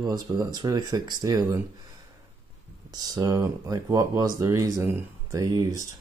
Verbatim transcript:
was, but that's really thick steel. And so, like, what was the reason they used?